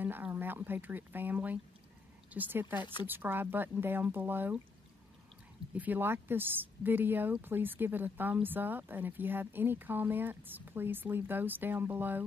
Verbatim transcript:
and our Mountain Patriot family. Just hit that subscribe button down below. If you like this video, please give it a thumbs up, and if you have any comments, please leave those down below.